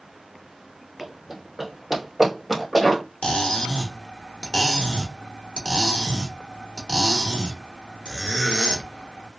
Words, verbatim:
(no speech)